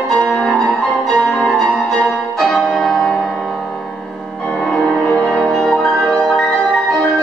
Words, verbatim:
(no speech)